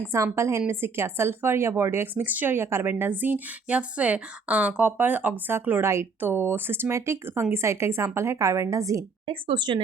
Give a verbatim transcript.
Example है इनमें से क्या, सल्फर या बोर्डियोक्स मिक्सचर या कार्बेंडाजीन या फिर कॉपर ऑक्साक्लोराइड। तो सिस्टमेटिक फंगिसाइड का एग्जाम्पल है कार्बेंडाजीन। नेक्स्ट क्वेश्चन है